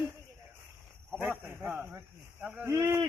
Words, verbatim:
খবর আছে হ্যাঁ